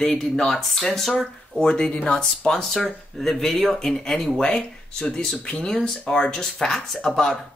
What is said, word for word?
They did not censor or they did not sponsor the video in any way. So these opinions are just facts about